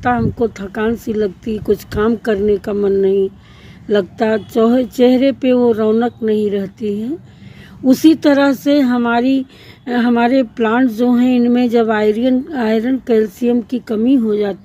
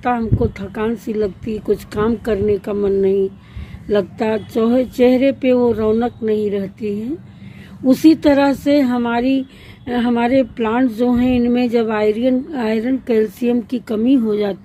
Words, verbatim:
हमको थकान सी लगती, कुछ काम करने का मन नहीं लगता, चेहरे पे वो रौनक नहीं रहती है। उसी तरह से हमारी हमारे प्लांट जो हैं इनमें जब आयरन आयरन कैल्शियम की कमी हो जाती